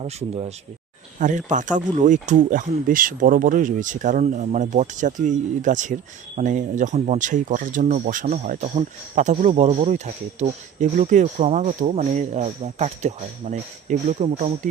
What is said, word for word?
আরও সুন্দর আসবে। আর এর পাতাগুলো একটু এখন বেশ বড় বড়ই রয়েছে, কারণ মানে বট জাতীয় এই গাছের মানে যখন বনসাই করার জন্য বসানো হয় তখন পাতাগুলো বড় বড়ই থাকে, তো এগুলোকে ক্রমাগত মানে কাটতে হয়, মানে এগুলোকে মোটামুটি